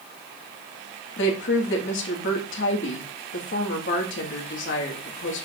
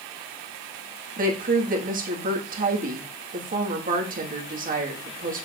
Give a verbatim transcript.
They proved that Mister Bert Tybee, the former bartender, desired the post